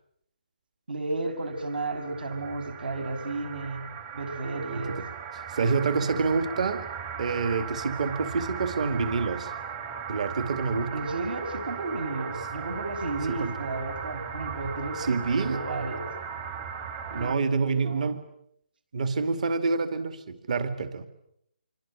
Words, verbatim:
Leer, coleccionar, escuchar música, ir a cine, ver series. ¿Sabes? Otra cosa que me gusta, eh, que sí compro físico, son vinilos. De los artistas que me ¿En gustan. serio? Sí compro vinilos. Yo compro los Sí, C Ds, compro. me da bastante. Por ejemplo, de los Taylor Swift tengo C D. varios. No, yo tengo vinilo. Y No, no soy muy fanático de la Taylor Swift. La respeto.